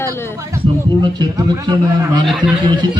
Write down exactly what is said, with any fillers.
संपूर्ण क्षेत्ररक्षण महालक्ष्मीचे